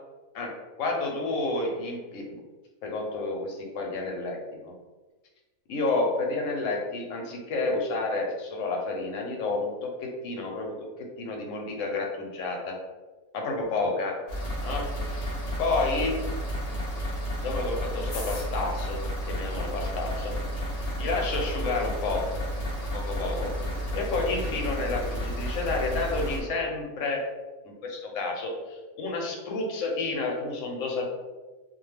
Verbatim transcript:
Allora, quando tu gli i fai conto questi qua gli anelletti, no, io per gli anelletti anziché usare solo la farina, gli do un tocchettino, proprio un tocchettino di mollica grattugiata, ma proprio poca, no, poi dopo che ho fatto 'sto pastasso, chiamiamolo pastasso, gli lascio asciugare un po', poco poco, e poi gli infilo nella friggitrice d'aria dandogli sempre, in questo caso, una spruzzatina, uso un dosa